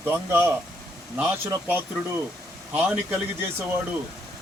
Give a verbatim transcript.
దొంగ, నాశన పాత్రుడు, హాని కలిగి చేసేవాడు,